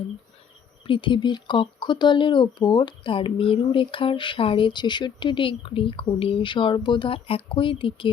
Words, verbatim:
পৃথিবীর কক্ষতলের ওপর তার মেরুরেখার সাড়ে ছেষট্টি ডিগ্রি কোণে সর্বদা একই দিকে